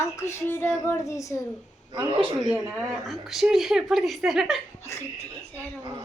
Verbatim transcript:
Ankush video కూడా తీశారు. Ankush వీడియోనా? Ankush video ఎప్పుడు తీశారు?